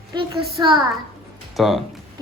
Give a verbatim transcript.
Пікасо. Так.